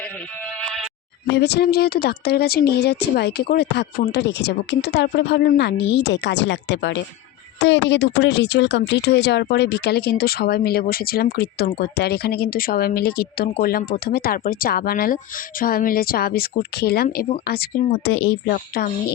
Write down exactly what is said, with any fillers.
ভেবেছিলাম যেহেতু ডাক্তারের কাছে নিয়ে যাচ্ছি বাইকে করে, থাক ফোনটা রেখে যাব, কিন্তু তারপরে ভাবলাম না, নিয়েই যাই, কাজে লাগতে পারে। তো এদিকে দুপুরে রিচুয়াল কমপ্লিট হয়ে যাওয়ার পরে বিকালে কিন্তু সবাই মিলে বসেছিলাম কীর্তন করতে। আর এখানে কিন্তু সবাই মিলে কীর্তন করলাম প্রথমে, তারপরে চা বানালো, সবাই মিলে চা বিস্কুট খেলাম। এবং আজকের মতো এই ব্লগটা আমি